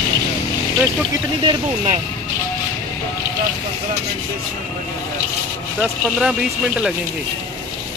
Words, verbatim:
तो इसको कितनी देर भूनना है? दस पंद्रह मिनट बीस मिनट लगेंगे। दस पंद्रह बीस मिनट लगेंगे।